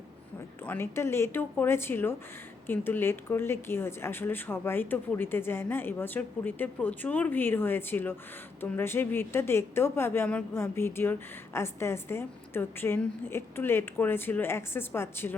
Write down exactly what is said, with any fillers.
অনেকটা লেটও করেছিল, কিন্তু লেট করলে কি হয়েছে, আসলে সবাই তো পুরীতে যায় না। এবছর পুরীতে প্রচুর ভিড় হয়েছিল, তোমরা সেই ভিড়টা দেখতেও পাবে আমার ভিডিওর আস্তে আস্তে। তো ট্রেন একটু লেট করেছিল, অ্যাক্সেস পাচ্ছিল